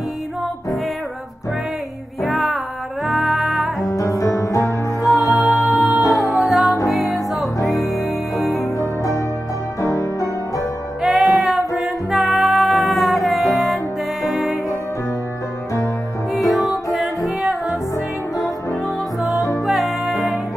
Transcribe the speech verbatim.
seen old pair of graveyard eyes full of misery. Every night and day you can hear her sing those blues away.